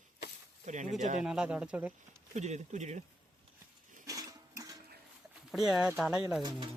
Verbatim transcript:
நல்லா தொடச்சு விடு. அப்படியே தலையில் அது